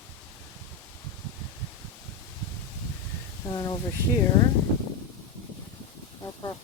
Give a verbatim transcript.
And then over here, our property